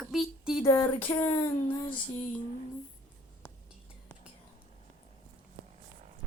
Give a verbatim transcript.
Bitti derken her şeyin